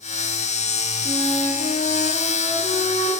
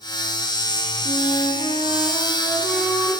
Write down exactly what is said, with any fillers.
(no speech)